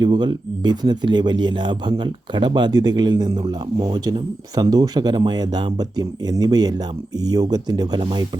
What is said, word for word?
ുകൾ ബിസിനസ്സിലെ വലിയ ലാഭങ്ങൾ, കടബാധ്യതകളിൽ നിന്നുള്ള മോചനം, സന്തോഷകരമായ ദാമ്പത്യം എന്നിവയെല്ലാം ഈ യോഗത്തിൻ്റെ ഫലമായി